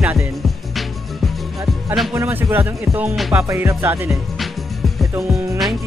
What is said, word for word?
natin. At alam ko naman siguradong itong magpapahirap sa atin eh. Itong ninety